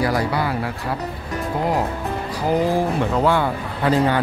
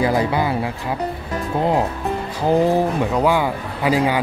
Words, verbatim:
มีอะไรบ้างนะครับก็เขาเหมือนกับว่าภายในงาน